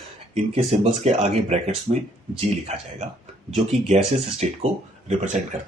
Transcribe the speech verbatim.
इनके सिंबल्स के आगे ब्रैकेट्स में जी लिखा जाएगा, जो कि गैसियस स्टेट को रिप्रेजेंट करता है।